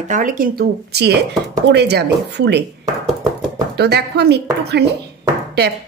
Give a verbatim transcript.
তাহলে কিন্তু উপচিয়ে পড়ে যাবে ফুলে। তো দেখো আমি একটুখানি ট্যাপ